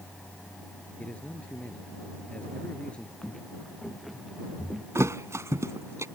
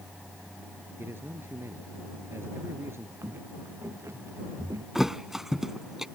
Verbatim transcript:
It is one too many, as every reason...